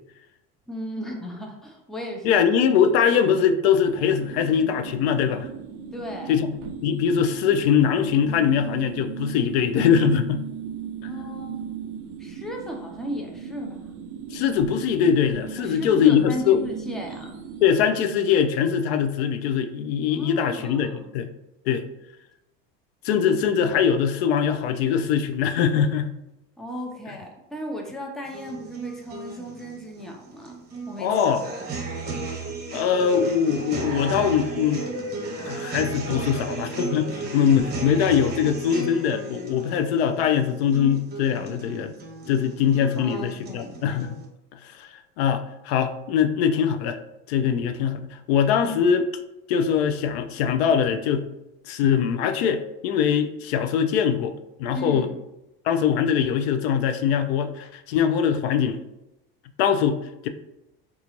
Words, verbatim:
嗯，我也对啊，是，你我大雁不是都是排排成一大群嘛，对吧？就对，像你比如说狮群、狼群，它里面好像就不是一对一对的。哦，狮子好像也是吧？狮子不是一对对的，狮子狮子就是一个狮，有三妻四妾呀。对，三妻四妾全是它的子女，就是一一一大群的，哦，对对，甚至甚至还有的狮王有好几个狮群呢。OK，但是我知道大雁不是被称为忠贞之鸟吗？我没听哦，过。呃，我我我倒嗯还是读书少吧，没没没到有这个忠贞的，我我不太知道大雁是忠贞之鸟的这个，这是今天从你这学到 OK，的。啊，好，那那挺好的，这个理由挺好的。我当时就说想想到了就是麻雀，因为小时候见过，然嗯后当时玩这个游戏的时候正好在新加坡，新加坡那个环境到处就